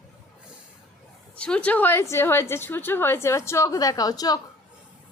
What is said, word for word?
ছুঁচো হয়েছে হয়েছে ছুঁচো হয়েছে, এবার চোখ দেখাও, চোখ